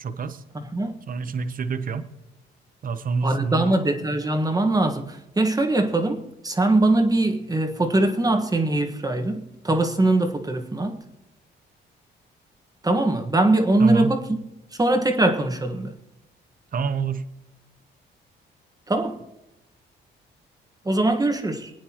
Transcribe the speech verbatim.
Çok az. Aha. Sonra içindeki suyu döküyorum. Daha sonrasında... Arada ama deterjanlaman lazım. Ya şöyle yapalım. Sen bana bir e, fotoğrafını at senin airfryer'ın. Tavasının da fotoğrafını at. Tamam mı? Ben bir onlara tamam. bakayım. Sonra tekrar konuşalım bir. Tamam olur. Tamam. O zaman görüşürüz.